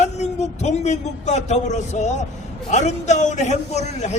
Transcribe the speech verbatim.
대한민국 동맹국과 더불어서 아름다운 행보를